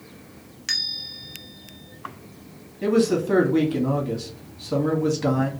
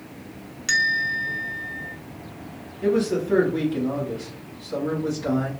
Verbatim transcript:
It was the third week in August. Summer was dying.